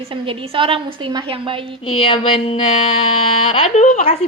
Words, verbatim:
bisa menjadi seorang muslimah yang baik. Iya benar. Aduh, makasih